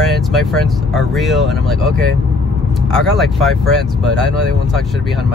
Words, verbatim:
friends, my friends are real, and I'm like, okay, I got like five friends, but I know they won't talk shit behind my